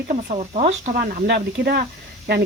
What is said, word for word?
ما صورتهاش طبعا، عاملاها قبل كده يعني